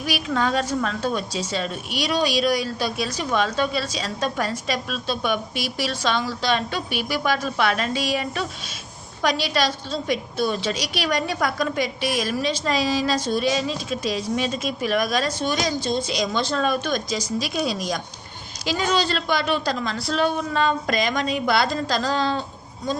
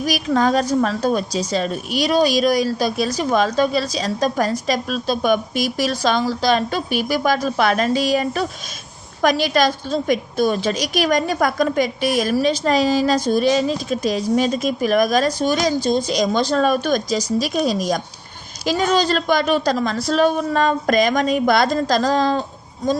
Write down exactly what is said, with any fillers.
Week Nagarjuna మనతో వచ్చేసాడు. Hero హీరోయిన్తో కలిసి వాళ్ళతో కలిసి ఎంతో ఫన్ స్టెప్పులతో పీపీలు సాంగ్లతో అంటూ పీపీ పాటలు పాడండి అంటూ ఫన్నీ టాస్క్లు పెడుతూ వచ్చాడు. ఇక ఇవన్నీ పక్కన పెట్టి ఎలిమినేషన్ అయిన సూర్యని ఇక స్టేజ్ మీదకి పిలవగానే సూర్యని చూసి ఎమోషనల్ అవుతూ వచ్చేసింది ఇక ఇనియా. ఇన్ని రోజుల పాటు తన మనసులో ఉన్న ప్రేమని బాధని తన